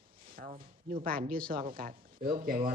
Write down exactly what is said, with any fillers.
เอาอยู่บ้านอยู่ซองกัดเออแกว่า